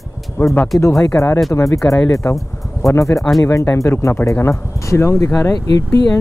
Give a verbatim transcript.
But बाकी दो भाई करा रहे तो मैं भी करा ही लेता हूँ, वरना फिर अन इवेंट टाइम पे रुकना पड़ेगा ना। शिलोंग दिखा रहा है अस्सी एंड